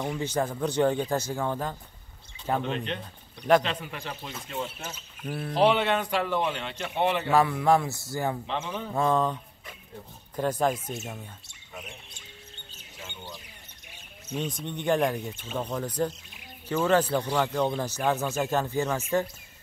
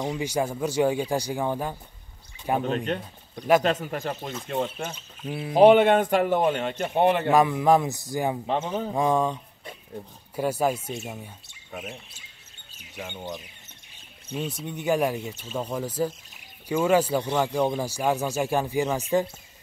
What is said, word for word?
o'n besh tasini bir joyga tashlagan odam kam bo'lmaydi. Bittatasini tashlab qo'yingiz kelyapti. Xohlaganingizni tanlab oling aka, xohlaganingiz. Men men sizni ham. Menmi? Ha. Krasavitsa ekan men. Qarang. Jonivar. Men ismim deganlariga, xudo xolasa, ko'rasizlar, hurmatli obunachilar, Arzoncha akaning fermasida